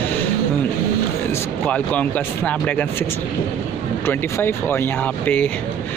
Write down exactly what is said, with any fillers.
Qualcomm का Snapdragon six twenty five और यहाँ पे